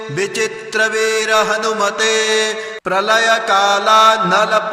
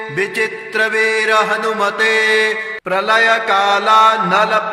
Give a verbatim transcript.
विचित्रवीर हनुमते प्रलय काला नल